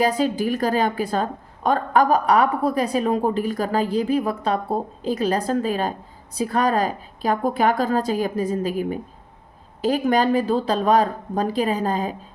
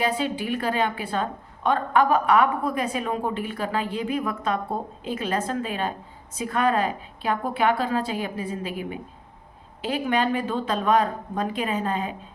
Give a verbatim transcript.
कैसे डील करें आपके साथ, और अब आपको कैसे लोगों को डील करना, ये भी वक्त आपको एक लेसन दे रहा है, सिखा रहा है कि आपको क्या करना चाहिए अपनी ज़िंदगी में। एक म्यान में दो तलवार बन के रहना है।